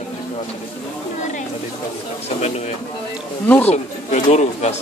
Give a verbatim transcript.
Nuru. Nuru.